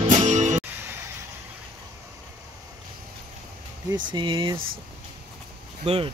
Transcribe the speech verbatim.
This is bird.